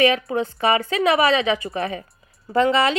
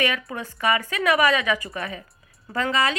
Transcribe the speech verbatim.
Fair पुरस्कार से नवाजा जा चुका है। बंगाली